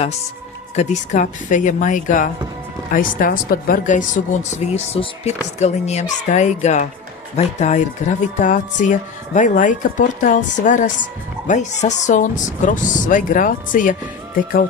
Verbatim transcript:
Kad izkāp feja maigā, aiz tās pat bargais uguns vīrs uz pirkstgaliņiem staigā. Vai tā ir gravitācija, vai laika portāls veras, vai sasons, kross vai grācija, te kaut